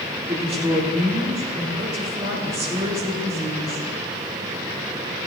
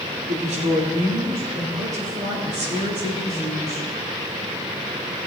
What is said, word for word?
It destroyed needles and butterfly and spirits of disease.